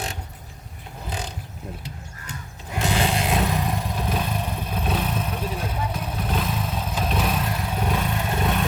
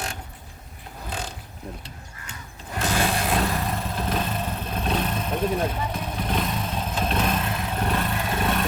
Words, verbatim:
(no speech)